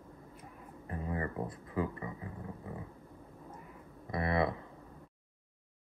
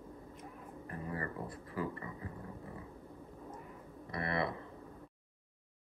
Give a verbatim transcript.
And we are both pooped on me a little bit. Yeah.